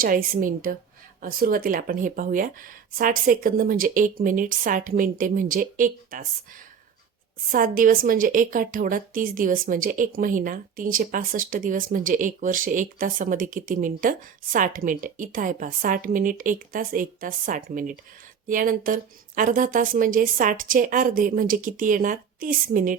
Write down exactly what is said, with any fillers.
चाळीस मिनटं. सुरुवातीला आपण हे पाहूया. साठ सेकंद म्हणजे एक मिनिट, साठ मिनटे म्हणजे एक तास, सात दिवस म्हणजे एक आठवडा, तीस दिवस म्हणजे एक महिना, तीनशे पासष्ट दिवस म्हणजे एक वर्ष. एक तासामध्ये किती मिनटं? साठ मिनटं. इथं आहे पहा, साठ मिनिट एक तास, एक तास साठ मिनिट. यानंतर अर्धा तास म्हणजे साठचे अर्धे म्हणजे किती येणार? तीस मिनिट.